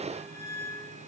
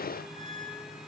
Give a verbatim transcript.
(no speech)